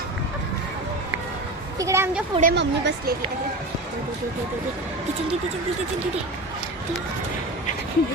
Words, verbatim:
तिकडे आमच्या पुढे मम्मी बसलेली आहे.